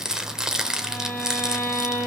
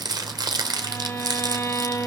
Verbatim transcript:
(no speech)